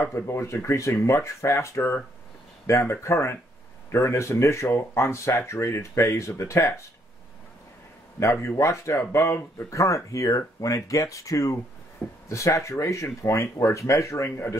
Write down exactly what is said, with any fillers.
output was increasing much faster than the current during this initial unsaturated phase of the test. Now, if you watch above the current here, when it gets to the saturation point where it's measuring a